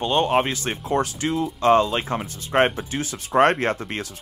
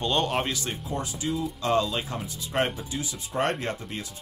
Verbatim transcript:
below. Obviously, of course, do uh, like, comment, and subscribe, but do subscribe. You have to be a subscriber.